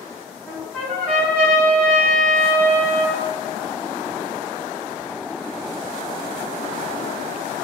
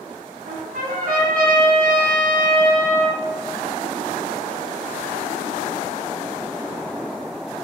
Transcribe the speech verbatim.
(no speech)